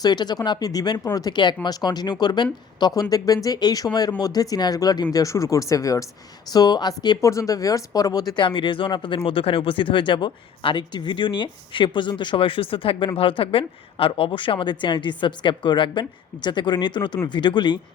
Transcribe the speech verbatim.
So এটা যখন আপনি দিবেন পনেরো থেকে এক মাস কন্টিনিউ করবেন, তখন দেখবেন যে এই সময়ের মধ্যে চীনা হাঁসগুলো ডিম দেওয়া শুরু করছে ভিউয়ার্স। সো আজকে এ পর্যন্ত ভিউয়ার্স, পরবর্তীতে আমি রেজন আপনাদের মধ্যখানে উপস্থিত হয়ে যাব আরেকটি ভিডিও নিয়ে। সে পর্যন্ত সবাই সুস্থ থাকবেন, ভালো থাকবেন, আর অবশ্যই আমাদের চ্যানেলটি সাবস্ক্রাইব করে রাখবেন যাতে করে নিত্য নতুন ভিডিওগুলি